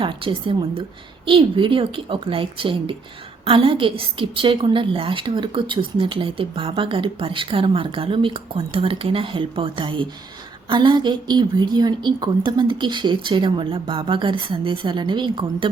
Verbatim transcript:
Start చేసే ముందు ఈ వీడియోకి ఒక లైక్ చేయండి. అలాగే స్కిప్ చేయకుండా లాస్ట్ వరకు చూసినట్లయితే బాబా గారి పరిష్కార మార్గాలు మీకు కొంతవరకైనా హెల్ప్ అవుతాయి. అలాగే ఈ వీడియోని ఇంకొంతమందికి షేర్ చేయడం వల్ల బాబా గారి సందేశాలు అనేవి ఇంకొంత